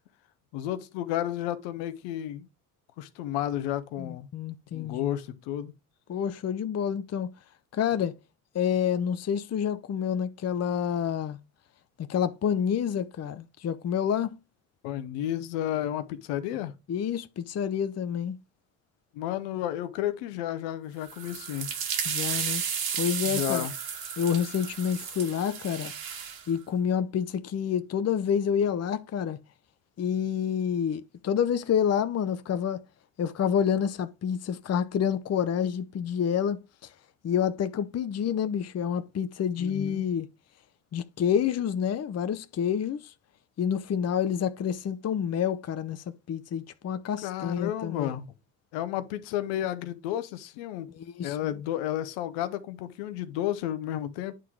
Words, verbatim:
Os outros lugares eu já tô meio que acostumado já com Hum, o Entendi. gosto e tudo. Pô, show de bola, então. Cara, é, não sei se tu já comeu naquela, naquela Panisa, cara. Tu já comeu lá? Paniza é uma pizzaria? Isso, pizzaria também. Mano, eu creio que já, já, já comi sim. Já, né? Pois é, cara. Já. Eu recentemente fui lá, cara, e comi uma pizza que toda vez eu ia lá, cara, e toda vez que eu ia lá, mano, eu ficava, eu ficava olhando essa pizza, eu ficava criando coragem de pedir ela, e eu até que eu pedi, né, bicho? É uma pizza Uhum. de, de queijos, né? Vários queijos, e no final eles acrescentam mel, cara, nessa pizza, e tipo uma castanha também. Caramba! É uma pizza meio agridoce, assim. Um... Ela Isso. é do... ela é salgada com um pouquinho de doce ao mesmo tempo.